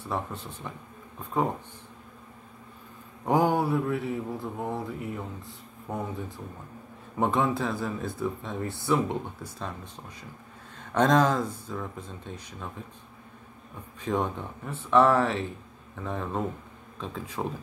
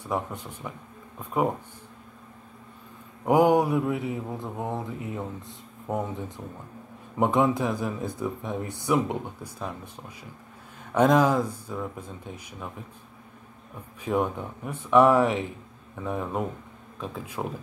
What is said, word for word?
The darkness was like, of course. All the great evils of all the eons formed into one. Mogontazen is the very symbol of this time distortion. And as the representation of it, of pure darkness, I, and I alone, can control it.